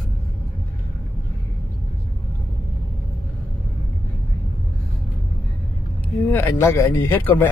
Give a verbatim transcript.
Anh lắc anh đi hết con mẹ.